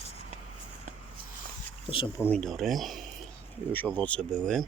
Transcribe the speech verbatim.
To są pomidory. Już owoce były.